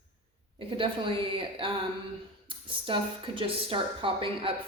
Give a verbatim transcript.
It could definitely, um, stuff could just start popping up